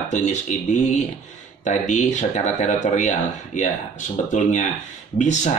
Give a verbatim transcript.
Tunis ini tadi secara teritorial ya sebetulnya bisa